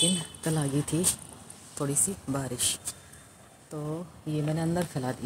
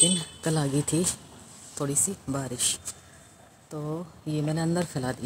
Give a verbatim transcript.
दिन कल आ गई थी थोड़ी सी बारिश, तो ये मैंने अंदर फैला दी।